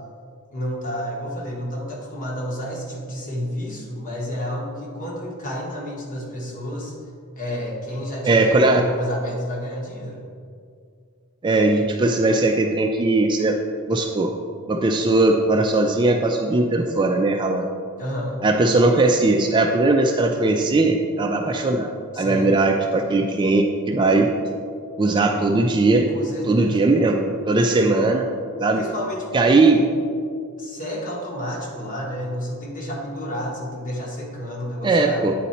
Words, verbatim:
não tá, igual eu falei, não tá muito acostumado a usar esse tipo de serviço, mas é algo que quando cai na mente das pessoas, é, quem já É, quando tiver a- olhos abertos vai ganhar dinheiro. é, e, tipo assim, vai ser aquele trem que, você, vamos supor, uma pessoa mora sozinha, passa o dia inteiro fora, né, ralando. Aham, Aí a pessoa não conhece isso. Aí a primeira vez que ela conhecer, ela vai apaixonar. Aí vai sim. virar, tipo, aquele cliente que vai usar todo dia, Com todo dia certeza. mesmo, toda semana, sabe? Principalmente Que aí, porque seca automático lá, né? Você não tem que deixar pendurado, você não tem que deixar secando, o negócio é, vai. pô.